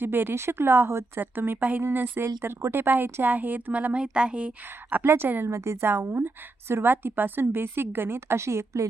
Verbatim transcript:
ती बेरीज शिकलो आहोत. जर तुम्ही पाहिली नसेल तर कुठे पाहायचे आहे तुम्हाला माहीत आहे, आपल्या चॅनलमध्ये जाऊन सुरुवातीपासून बेसिक गणित अशी एक प्ले